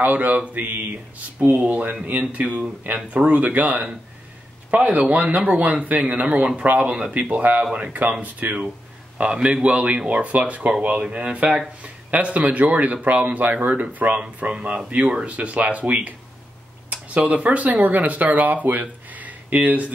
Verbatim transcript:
out of the spool and into and through the gun, it's probably the one number one thing, the number one problem that people have when it comes to uh, MIG welding or flux core welding. And in fact, that's the majority of the problems I heard from from uh, viewers this last week. So the first thing we're going to start off with is